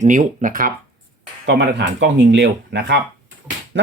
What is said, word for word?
นิ้วนะครับก็มาตรฐานกล้องยิงเร็วนะครับ